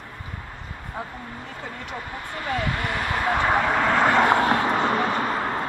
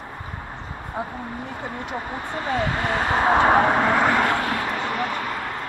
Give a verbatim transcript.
Acum nică nici o puțulă,